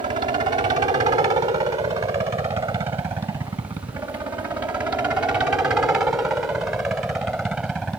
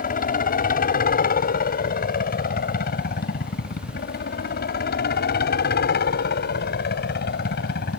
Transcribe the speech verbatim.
(no speech)